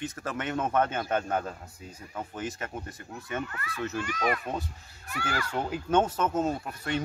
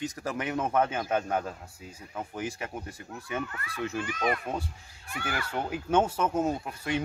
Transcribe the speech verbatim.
física também não vai adiantar de nada a ciência. Então foi isso que aconteceu com o Luciano. O professor Júnior de Paulo Afonso se interessou, e não só como professor